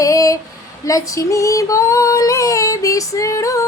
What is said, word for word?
લક્ષ્મી બોલે વિષ્ણુ